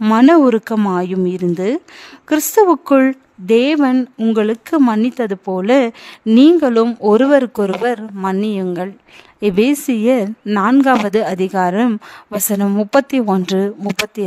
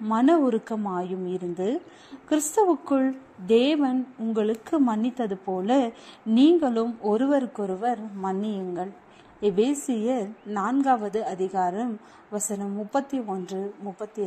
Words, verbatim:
மன உருக்கமாயும் இருந்து கிறிஸ்துவுக்குள் தேவன் உங்களுக்கு மன்னித்தது போல நீங்களும் ஒருவருக்கொருவர் மன்னியுங்கள். எபேசியர் நான்காவது அதிகாரம் வசனம் முப்பத்தி ஒன்று முப்பத்தி